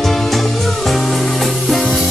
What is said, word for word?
(no speech)